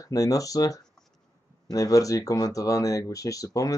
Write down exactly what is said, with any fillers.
najnowszy, najbardziej komentowany jak głośniejszy pomysł.